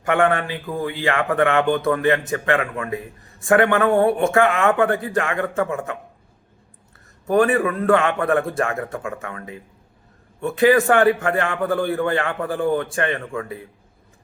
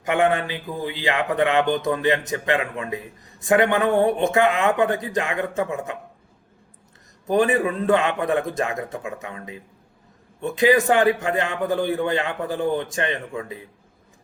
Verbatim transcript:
ఫలానా నీకు ఈ ఆపద రాబోతోంది అని చెప్పారనుకోండి, సరే మనము ఒక ఆపదకి జాగ్రత్త పడతాం, పోనీ రెండు ఆపదలకు జాగ్రత్త పడతామండి. ఒకేసారి పది ఆపదలో ఇరవై ఆపదలో వచ్చాయనుకోండి,